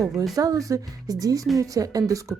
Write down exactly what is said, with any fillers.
залози здійснюється ендоскопічне